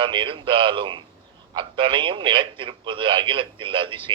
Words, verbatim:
இருந்தாலும் அத்தனையும் நிலைத்திருப்பது அகிலத்தில் அதிசயம்.